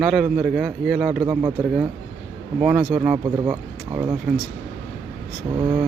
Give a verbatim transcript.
நேரம் இருந்திருக்கேன், ஏழு ஆர்டர் தான் பார்த்துருக்கேன். போனஸ் ஒரு நாற்பது ரூபா, அவ்வளோதான் ஃப்ரெண்ட்ஸ். ஸோ